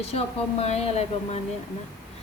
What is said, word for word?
ชอบเพราะไม้อะไรประมาณนี้นะ